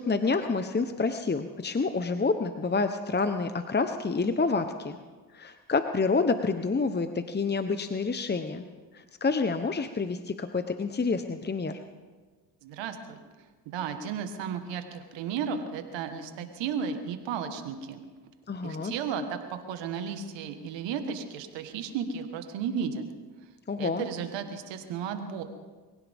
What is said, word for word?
На днях мой сын спросил, почему у животных бывают странные окраски или повадки. Как природа придумывает такие необычные решения? Скажи, а можешь привести какой-то интересный пример? Здравствуй. Да, один из самых ярких примеров — это листотелы и палочники. Их Ага. тело так похоже на листья или веточки, что хищники их просто не видят. Ого. Это результат естественного отбора.